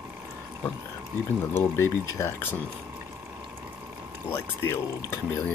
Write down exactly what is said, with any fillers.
Even the little baby Jackson likes the old chameleon.